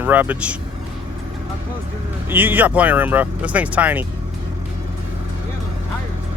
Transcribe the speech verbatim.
Rubbish. How close to the... You, you got plenty of room, bro. This thing's tiny.